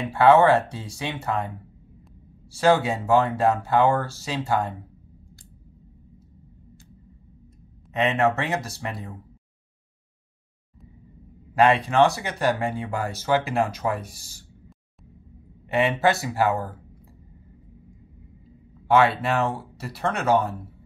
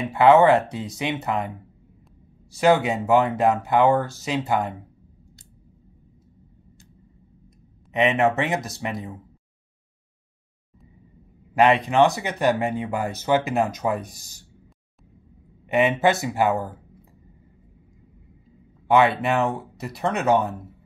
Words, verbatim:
and power at the same time. So again, volume down, power, same time. And now bring up this menu. Now you can also get to that menu by swiping down twice and pressing power. Alright, now to turn it on,